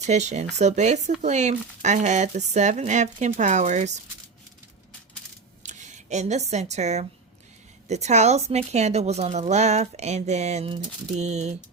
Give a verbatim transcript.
Titian. So basically, I had the seven African powers in the center. The talisman candle was on the left, and then the